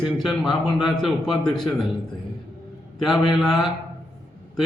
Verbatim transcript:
सिंचन महामंडळाचे उपाध्यक्ष झाले ते त्यावेळेला